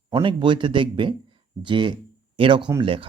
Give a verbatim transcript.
অনেক বইতে দেখবে যে এরকম লেখা